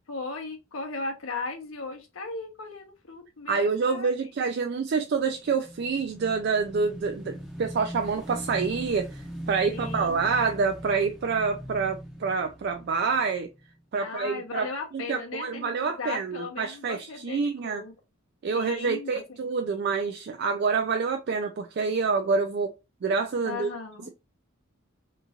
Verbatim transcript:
Foi, correu atrás e hoje tá aí colhendo fruto. Aí hoje eu vejo que as renúncias todas que eu fiz, do, do, do, do, do pessoal chamando pra sair, pra ir Sim. pra balada, pra ir pra, pra, pra, pra bar, pra, pra ir pra valeu a pena, né? Coisa, valeu a pena. Mas festinha, eu Sim, rejeitei você... tudo, mas agora valeu a pena, porque aí ó, agora eu vou, graças a Deus,